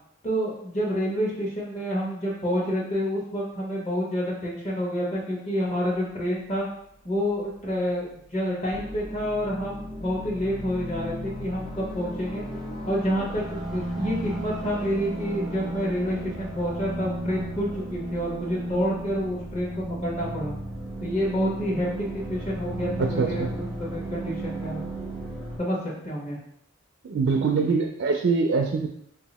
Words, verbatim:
तो जब railway station में हम जब पहुंच रहे थे उस वक्त हमें बहुत ज़्यादा टेंशन हो गया था, क्योंकि हमारा जो ट्रेन था वो टाइम पे था और हम बहुत ही लेट होए जा रहे थे कि हम कब पहुंचेंगे। और जहाँ तक ये किस्मत था मेरी कि जब मैं रेलवे स्टेशन पहुंचा तब ट्रेन खुल चुकी थी और मुझे दौड़कर उस ट्रेन को पकड़ना पड़ा। तो ये बहुत ही हैप्टिक सिचुएशन हो गया था अच्छा मेरे अच्छा उस समय कंडीशन में, आप समझ सकते होंगे। बिल्कुल, लेकिन ऐसी ऐसी